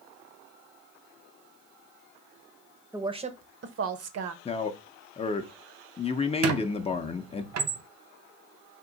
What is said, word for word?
The worship of false god. Now, or you remained in the barn, and